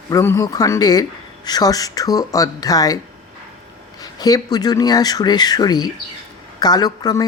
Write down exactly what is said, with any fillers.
ব্রহ্মখণ্ডের ষষ্ঠ অধ্যায়। হে পূজনীয়া সুরেশ্বরী, কালক্রমে